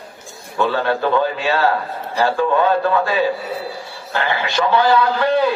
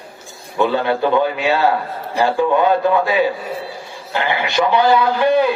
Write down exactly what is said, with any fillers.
বললাম এত ভয় মিয়া, এত ভয় তোমাদের, সময় আসবে